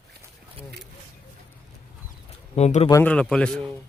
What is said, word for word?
ಒಬ್ರು ಬಂದ್ರಲ್ಲ ಪೊಲೀಸ್